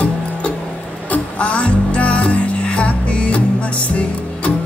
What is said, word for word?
I died happy in my sleep.